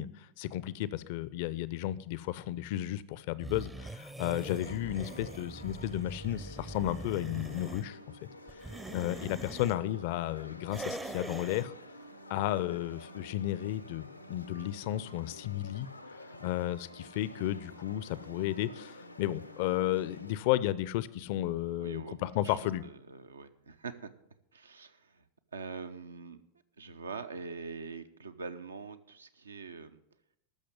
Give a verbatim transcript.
C'est compliqué parce qu'il y a il y a des gens qui des fois font des choses juste pour faire du buzz. Heu, j'avais vu une espèce de c'est une espèce de machine, ça ressemble un peu à une une ruche en fait, heu et la personne arrive à, heu, grâce à ce qu'il y a dans l'air, à, heu, f générer de de l'essence ou un simili, heu, ce qui fait que du coup ça pourrait aider. Mais bon, heu, des fois il y a des choses qui sont, Oui, heu, au complètement je farfelues. heu, ouais. Hem, je vois et globalement, tout ce qui est, heu